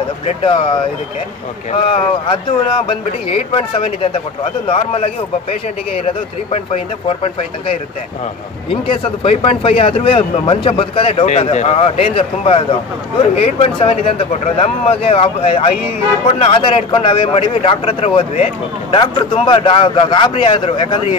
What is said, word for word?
Blood ಇದಕ್ಕೆ ಅದು ಬಂದ್ಬಿಟ್ಟು ಏಟ್ ಪಾಯಿಂಟ್ ಸೆವೆನ್ ಇದೆ ಅಂತ ಕೊಟ್ಟರು. ಅದು ನಾರ್ಮಲ್ ಆಗಿ ಒಬ್ಬ ಪೇಷಂಟ್ಗೆ ಇರೋದು ತ್ರೀ ಪಾಯಿಂಟ್ ಫೈವ್ ಇಂದ ಫೋರ್ ಪಾಯಿಂಟ್ ಫೈವ್ ತನಕ ಇರುತ್ತೆ. ಇನ್ ಕೇಸ್ ಅದು ಫೈವ್ ಪಾಯಿಂಟ್ ಫೈವ್ ಆದ್ರೂ ಮನುಷ್ಯ ಬದುಕೋದೇ ಡೌಟ್, ಅದು ಡೇಂಜರ್ ತುಂಬಾ. ಅದು ಇವರು ಏಟ್ ಪಾಯಿಂಟ್ ಸೆವೆನ್ ಇದೆ ಅಂತ ಕೊಟ್ಟರು. ನಮಗೆ ಈ ರಿಪೋರ್ಟ್ ನ ಆಧಾರ ಇಟ್ಕೊಂಡು ನಾವೇನ್ ಮಾಡಿವಿ, ಡಾಕ್ಟರ್ ಹತ್ರ ಹೋದ್ವಿ. ಡಾಕ್ಟರ್ ತುಂಬಾ ಗಾಬರಿ ಆದ್ರು, ಯಾಕಂದ್ರೆ